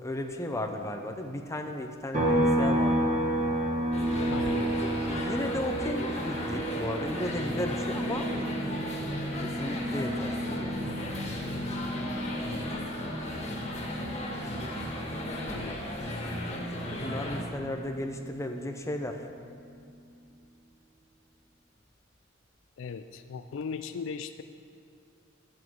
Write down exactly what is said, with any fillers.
Öyle bir şey vardı galiba da. Bir tane mi iki tane bilgisayar vardı. Yine de okey bitti bu arada. Yine de güzel bir şey ama kesinlikle yeter. Bunlar listelerde geliştirilebilecek şeyler. Evet. Onun için de işte